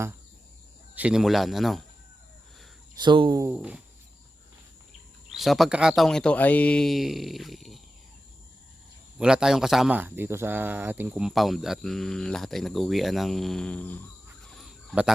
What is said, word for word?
sinimulan, ano. So sa pagkakataong ito ay wala tayong kasama dito sa ating compound at mm, lahat ay nag-uwian ng